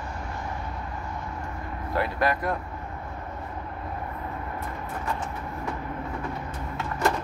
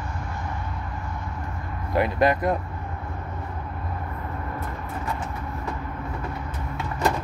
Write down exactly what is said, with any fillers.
Tighten it back up.